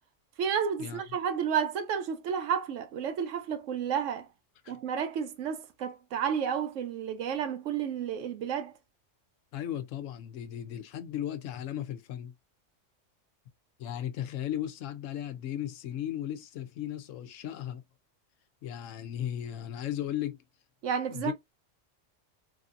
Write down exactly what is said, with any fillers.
في ناس بتسمعها يعني لحد دلوقتي. تصدق انا شفت لها حفلة، ولاد الحفلة كلها كانت مراكز، ناس كانت عالية قوي في اللي جاية لها من كل ال- البلاد. ايوه طبعا، دي دي دي لحد دلوقتي علامه في الفن. يعني تخيلي، بص عدى عليها قد ايه من السنين ولسه في ناس عشاقها. يعني انا عايز اقول لك، يعني في زمن